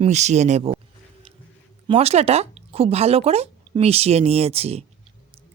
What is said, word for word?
মিশিয়ে নেব। মশলাটা খুব ভালো করে মিশিয়ে নিয়েছি।